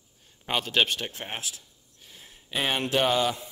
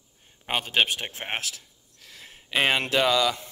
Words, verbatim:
Now the dipstick fast. And uh,